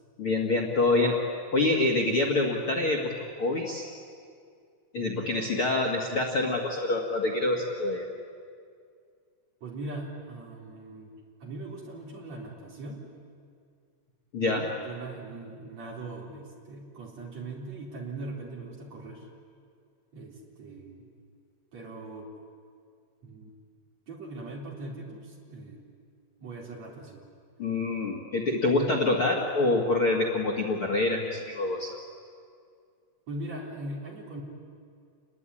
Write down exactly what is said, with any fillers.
Bien, bien, todo bien. Oye, eh, te quería preguntar eh, por tus hobbies, eh, porque necesitaba, necesitaba hacer una cosa, pero no te quiero decir todavía. Pues mira, am, a mí me gusta mucho la natación. Eh, ¿Ya? yo na- nado este, constantemente y también de repente me gusta correr. Este, pero mm, yo creo que la mayor parte del tiempo pues, eh, voy a hacer natación. Mm, eh, ¿te, te gusta trotar o correr como tipo carreras y ese tipo de cosas? Pues mira, eh, año con